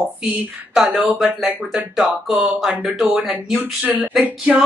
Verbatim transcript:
coffee color but like with a darker undertone and neutral. Like kya